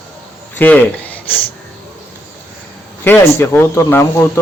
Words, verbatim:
কে কে আনছে কৌ তোর নাম কৌ তো